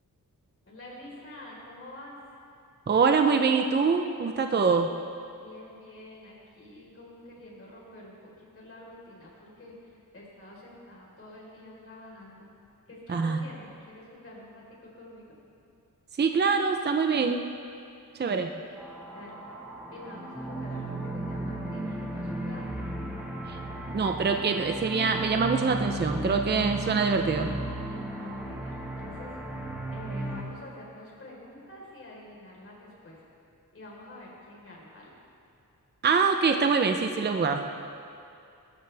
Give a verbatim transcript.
Hola Elisa, ¿cómo vas? Hola, muy bien. ¿Y tú? ¿Cómo está todo? Bien, bien, aquí como queriendo romper un poquito la rutina porque he estado sentada todo el día trabajando. ¿Qué estás Ah, haciendo? ¿Quieres jugar un ratico conmigo? sí, claro, está muy bien. Chévere. Dale. Mira, vamos a jugar algo que se llama trivia. ¿Tú has jugado? No, pero que sería, me llama mucho la atención. Creo que suena divertido. Bueno, entonces eh, vamos a hacernos preguntas y adivinar la respuesta. Y vamos a ver quién gana, ¿vale? Ah, ok, está muy bien. Sí, sí, lo he jugado.